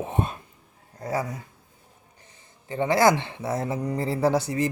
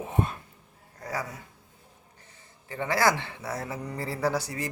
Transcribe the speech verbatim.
Ayan. Tira na yan. Dahil nagmirinda na si Bibi.